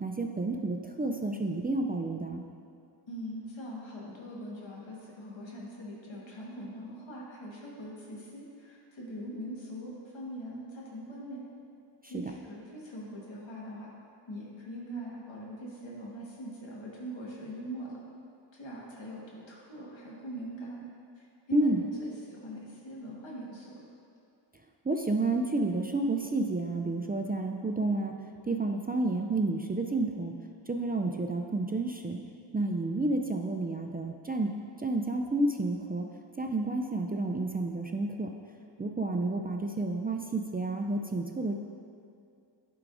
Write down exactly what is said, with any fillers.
哪些本土的特色是一定要保留的啊？嗯，像好多温州啊，它喜欢和陕西里这样传统文化还有生活气息，就比如民俗、方言、家庭观念。是的。即使追求国际化的话，也可应该啊保留这些文化细节和中国式的幽默的，这样才有独特还有共鸣感。诶，那你嗯。最喜欢哪些文化元素啊？我喜欢剧里的生活细节啊，比如说家人互动啊，地方的方言和饮食的镜头，这会让我觉得更真实。那隐秘的角落里啊的湛湛江风情和家庭关系啊，就让我印象比较深刻。如果啊能够把这些文化细节啊和紧凑的